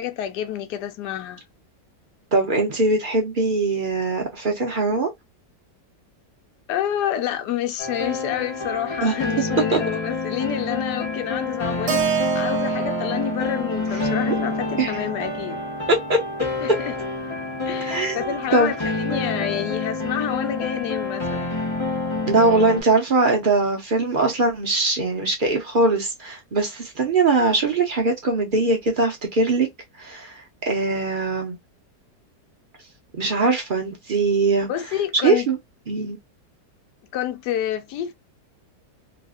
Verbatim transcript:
حاجة تعجبني كده اسمعها. طب انتي بتحبي آه، فاتن حمامة؟ اه لا، مش مش قوي بصراحة. مش من الممثلين اللي انا ممكن اقعد اسمع. بقولك عاوزة حاجة تطلعني بره المود، فمش هروح اسمع فاتن حمامة اكيد. فاتن حمامة طب هتخليني يعني هسمعها وانا جاية انام مثلا. لا والله، انت عارفة ده فيلم اصلا مش يعني مش كئيب خالص. بس استني انا هشوف لك حاجات كوميدية كده افتكر لك. آه مش عارفة انتي بصي كنت شايفة. كنت في